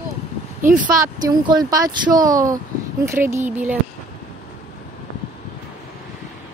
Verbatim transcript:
Infatti, un colpaccio incredibile.